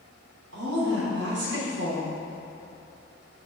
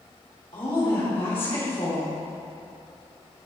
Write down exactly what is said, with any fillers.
All that basketful.